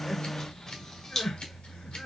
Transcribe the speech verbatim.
(no speech)